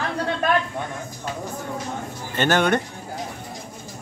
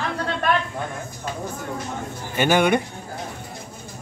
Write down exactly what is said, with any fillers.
എന്നാ കൂടെ